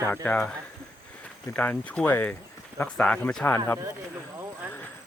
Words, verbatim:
อยากจะเป็นการช่วยรักษาธรรมชาตินะครับ